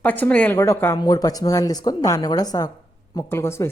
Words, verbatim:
పచ్చిమిరకాయలు కూడా ఒక మూడు పచ్చిమిరకాయలు తీసుకొని దాన్ని కూడా ముక్కలు కోసి